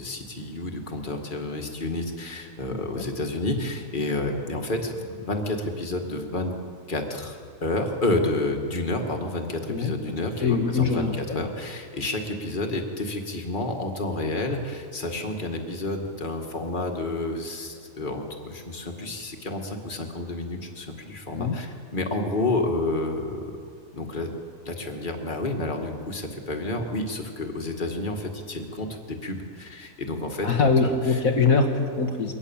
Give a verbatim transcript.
C T U, du Counter-Terrorist Unit euh, aux États-Unis. Et, euh, et en fait, vingt-quatre épisodes de vingt-quatre heures, euh, d'une heure, pardon, vingt-quatre ouais. épisodes d'une heure qui et représentent vingt-quatre heures. Et chaque épisode est effectivement en temps réel, sachant qu'un épisode d'un format de. Euh, entre, je me souviens plus si c'est quarante-cinq ou cinquante-deux minutes, je me souviens plus du format. Mmh. Mais en gros, euh, donc là. Là, tu vas me dire, bah oui, mais alors du coup, ça fait pas une heure. Oui, sauf qu'aux États-Unis, en fait, ils tiennent compte des pubs. Et donc, en fait, ah oui, donc il y a une heure comprise.